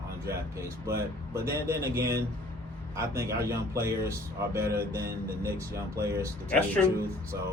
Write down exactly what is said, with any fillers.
on draft picks. But but then then again, I think our young players are better than the Knicks' young players, to tell you the truth. So